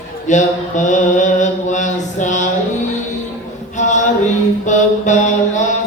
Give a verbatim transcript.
yang menguasai hari pembalasan.